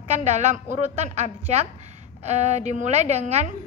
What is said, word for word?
Kan dalam urutan abjad e, dimulai dengan